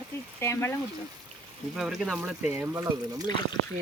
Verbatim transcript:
തേമ്പള്ളം കുടിച്ചോ. ഇപ്പൊ അവർക്ക് നമ്മളെ തേമ്പള്ളം നമ്മളിവിടെ കൃഷി